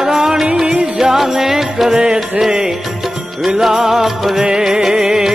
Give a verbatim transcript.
રાણી જાને કરે છે વિલાપ રે।